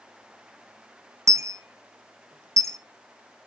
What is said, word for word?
(no speech)